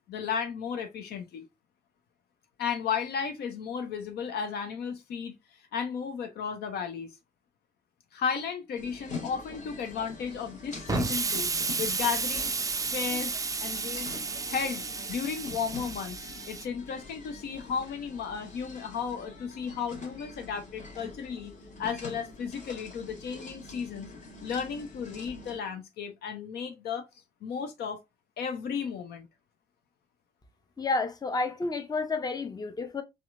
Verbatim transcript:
the land more efficiently. And wildlife is more visible as animals feed and move across the valleys. Highland traditions often took advantage of this season too, with gatherings, fairs, and games held during warmer months. It's interesting to see how many mu- uh, hum- how uh, to see how humans adapted culturally as well as physically to the changing seasons, learning to read the landscape and make the most of every moment. Yeah, so I think it was a very beautiful